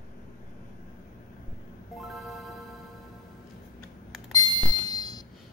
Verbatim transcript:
(no speech)